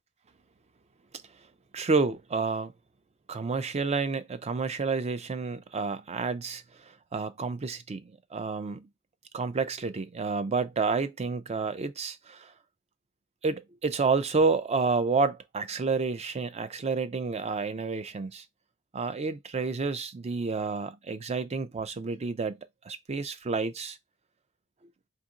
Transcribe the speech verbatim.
True. Uh, commerciali- uh, commercialization uh, adds uh, complicity, um, complexity, uh, but I think uh, it's it it's also uh, what acceleration accelerating uh, innovations. Uh, it raises the uh, exciting possibility that space flights